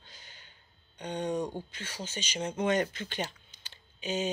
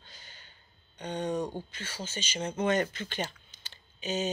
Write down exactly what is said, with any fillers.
euh, ou plus foncé, je sais même, ouais, plus clair. Et